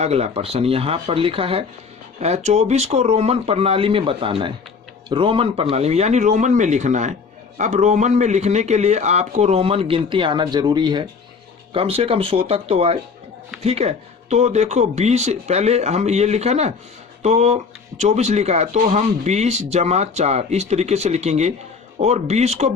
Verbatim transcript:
अगला प्रश्न यहाँ पर लिखा है चौबीस को रोमन प्रणाली में बताना है। रोमन प्रणाली में यानी रोमन में लिखना है। अब रोमन में लिखने के लिए आपको रोमन गिनती आना जरूरी है, कम से कम सौ तक तो आए, ठीक है। तो देखो बीस पहले हम ये लिखा ना, तो चौबीस लिखा है तो हम बीस जमा चार इस तरीके से लिखेंगे और बीस को